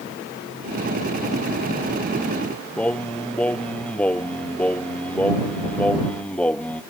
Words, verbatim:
Boom, boom, boom, boom, boom, boom, boom.